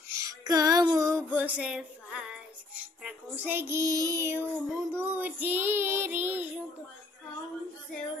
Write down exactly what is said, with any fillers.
Como você faz pra conseguir o mundo de ir junto com o seu